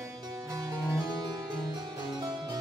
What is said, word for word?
(no speech)